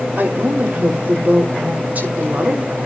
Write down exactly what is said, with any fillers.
I only hope the boat won't tip a lot.